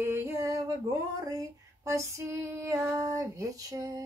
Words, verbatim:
в горы, пассия вече.